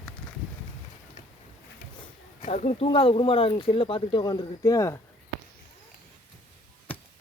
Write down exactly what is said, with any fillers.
அதுக்குன்னு தூங்காத குடும்படா, நீ செல்லை பார்த்துக்கிட்டே உட்காந்துருக்கு.